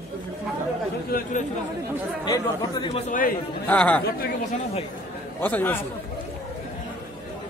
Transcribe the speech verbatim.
হ্যাঁ হ্যাঁ বসা বসা